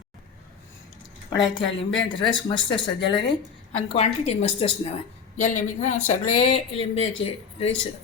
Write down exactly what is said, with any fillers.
पळायत ह्या लिंब्यांचा रस मस्त असतात ज्याला रे आणि क्वांटिटी मस्त असणार ज्याला निमित्तानं सगळे लिंब्याचे रस